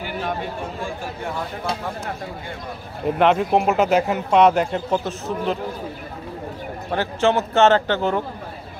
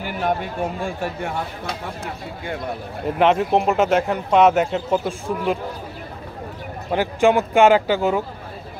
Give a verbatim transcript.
এর নাভি কম্বলটা দেখেন, পা দেখেন কত সুন্দর, অনেক চমৎকার একটা গরু।